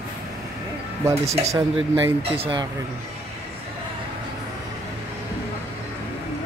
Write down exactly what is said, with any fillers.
Bali six hundred ninety sa akin.